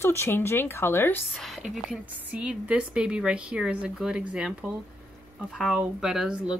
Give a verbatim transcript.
So changing colors. If you can see, this baby right here is a good example of how bettas look